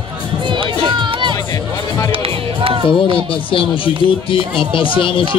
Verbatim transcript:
Per favore abbassiamoci tutti, abbassiamoci.